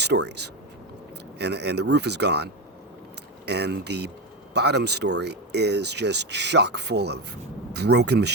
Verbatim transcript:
stories, and and the roof is gone, and the bottom story is just chock full of broken machines.